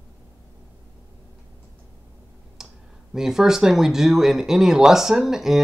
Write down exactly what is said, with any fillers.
The first thing we do in any lesson is